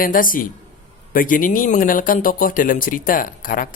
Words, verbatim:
Presentasi. Bagian ini mengenalkan tokoh dalam cerita, karakter